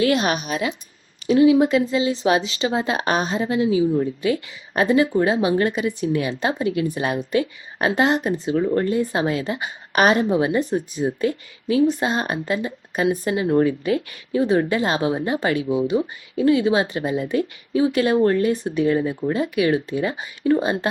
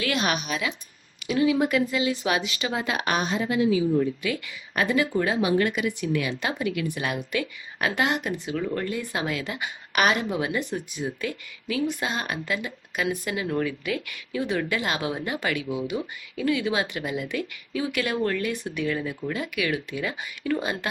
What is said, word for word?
ಆಹಾರ. ಇನ್ನು ನಿಮ್ಮ ಕನಸಲ್ಲಿ ಸ್ವಾದಿಷ್ಟವಾದ ಆಹಾರವನ್ನು ನೀವು ನೋಡಿದ್ರೆ ಅದನ್ನು ಕೂಡ ಮಂಗಳಕರ ಚಿಹ್ನೆ ಅಂತ ಪರಿಗಣಿಸಲಾಗುತ್ತೆ. ಅಂತಹ ಕನಸುಗಳು ಒಳ್ಳೆಯ ಸಮಯದ ಆರಂಭವನ್ನು ಸೂಚಿಸುತ್ತೆ. ನೀವು ಸಹ ಅಂತ ಕನಸನ್ನು ನೋಡಿದ್ರೆ ನೀವು ದೊಡ್ಡ ಲಾಭವನ್ನು ಪಡಿಬಹುದು. ಇನ್ನು ಇದು ಮಾತ್ರವಲ್ಲದೆ ನೀವು ಕೆಲವು ಒಳ್ಳೆಯ ಸುದ್ದಿಗಳನ್ನು ಕೂಡ ಕೇಳುತ್ತೀರಾ. ಇನ್ನು ಅಂತಹ